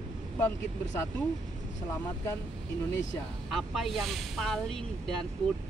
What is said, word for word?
Bangkit bersatu, selamatkan Indonesia. Apa yang paling dan